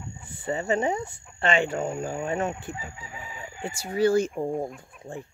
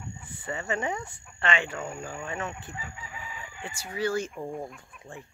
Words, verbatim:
seven S? I don't know. I don't keep up with that. It's really old. Like